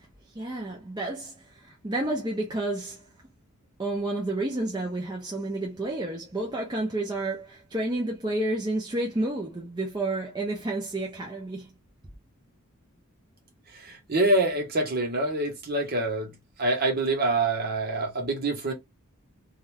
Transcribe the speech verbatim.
Yeah, that's that must be because on one of the reasons that we have so many good players. Both our countries are training the players in street mood before any fancy academy. Yeah, exactly. No, it's like a I, I believe a, a big difference